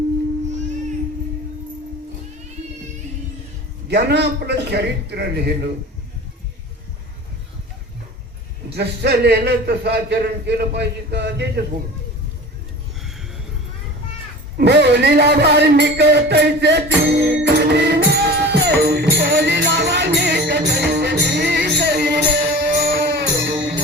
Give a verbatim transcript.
ज्यानं आपलं चरित्र लिहिलं, जसं लिहिलं तसं आचरण केलं पाहिजे का द्यायचं सोडून. बोलीला वाल्मिक तैसे ती करीने, बोलीला वाल्मिक तैसे ती करीने.